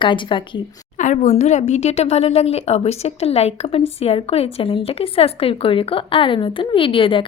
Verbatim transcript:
কাজ বাকি। আর বন্ধুরা, ভিডিওটা ভালো লাগলে অবশ্যই একটা লাইক কমেন্ট শেয়ার করে চ্যানেলটাকে সাবস্ক্রাইব করে রেখো আর নতুন ভিডিও দেখা।